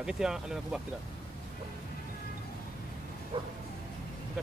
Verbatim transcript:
Get here and then I go back to that.